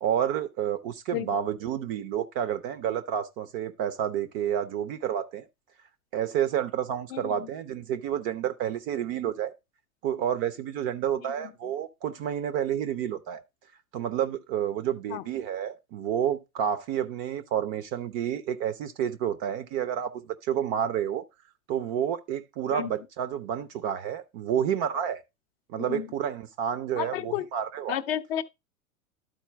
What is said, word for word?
और अ, उसके बिल्कुल। बावजूद भी लोग क्या करते हैं, गलत रास्तों से पैसा देके या जो भी करवाते हैं, ऐसे ऐसे अल्ट्रासाउंड्स हम्म हम्म करवाते हैं जिनसे कि वो जेंडर पहले से ही रिवील हो जाए। को- और वैसे भी जो जेंडर होता है हम्म, वो कुछ महीने पहले ही रिवील होता है। तो मतलब अ, वो जो हाँ। बेबी है वो काफी अपनी फॉर्मेशन की एक ऐसी स्टेज पे होता है कि अगर आप उस बच्चे को मार रहे हो तो वो एक पूरा हम्म बच्चा जो बन चुका है वो ही मर रहा है। मतलब एक हम्म, पूरा इंसान जो हाँ है वो ही बिल्कुल। मार रहे हो और आप। जैसे